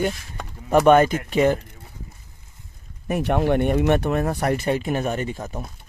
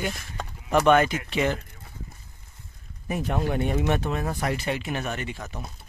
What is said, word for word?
Bye bye, take care. नहीं जाऊंगा नहीं, अभी मैं तुम्हें ना साइड साइड के नज़ारे दिखाता हूँ।